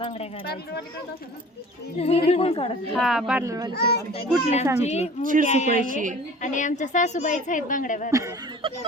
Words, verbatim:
हा पार्लरवाली कुठली सांगितली? शिरसुकळीची. आणि आमच्या सासूबाईच आहेत बांगड्या भरायला.